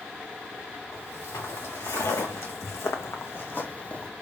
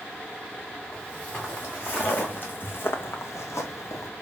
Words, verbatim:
(no speech)